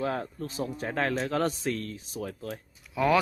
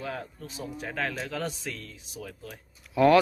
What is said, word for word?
ว่าลูกทรงใจได้เลยก็แล้วสี่สวยตัวอ๋อ